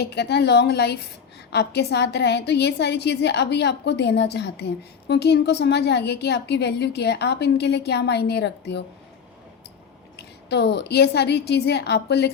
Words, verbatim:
एक कहते हैं लॉन्ग लाइफ आपके साथ रहें। तो ये सारी चीज़ें अभी आपको देना चाहते हैं, क्योंकि इनको समझ आ गया कि आपकी वैल्यू क्या है, आप इनके लिए क्या मायने रखते हो। तो ये सारी चीज़ें आपको